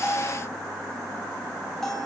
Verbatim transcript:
(no speech)